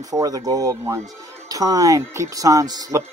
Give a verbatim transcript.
for the gold ones. Time keeps on slipping.